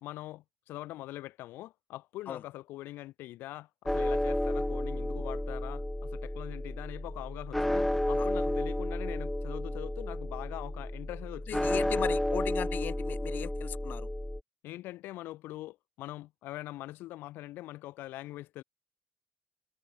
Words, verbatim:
మనం చదవటం మొదలుపెట్టామో, అప్పుడు అవును. నాకసలు కోడింగ్ అంటే ఇదా? అసలు ఇలా చేస్తారా? కోడింగ్ ఇందుకు వాడతారా? అసలు టెక్నాలజీ అంటే ఇదా? అని చెప్పి ఒక అవగాహన వచ్చింది. అప్పుడు నాకు తెలియకుండానే నేను చదువుతూ, చదువుతూ నాకు బాగా ఒక ఇంట్రెస్ట్ అనేది అంటే వచ్చింది. ఏంటి మరి కోడింగ్ అంటే ఏంటి? మీ మీరు ఏం తెలుసుకున్నారు? ఏంటంటే మనం ఇప్పుడు మనం ఎవరైనా మనుషులతో మాట్లాడంటే మనకి ఒక లాంగ్వేజ్ తెల్